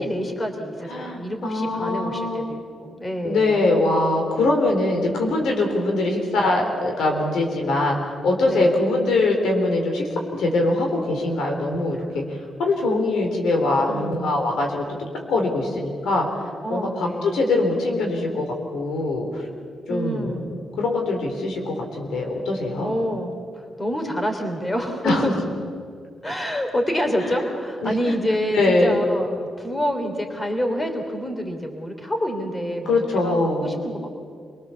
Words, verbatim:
네 시까지 있으세요. 일곱 시 반에 오실 때도 아. 있고. 예. 네. 와 그러면은 이제 그분들도 그분들의 식사가 문제지만 어떠세요? 네. 그분들 때문에 좀 식사는 제대로 하고 계신가요? 너무 이렇게 하루 종일 집에 와 누군가 와 가지고 또 뚝딱거리고 있으니까 뭔가 어 밥도 네. 제대로 못 챙겨 드실 것 같고 좀 음. 그런 것들도 있으실 것 같은데 어떠세요? 어 너무 잘하시는데요. 어떻게 하셨죠? 아니 이제 진짜 네. 부엌 이제 가려고 해도 그분들이 이제 뭐 이렇게 하고 있는데 뭐 제가 먹고 그렇죠. 싶은 거 막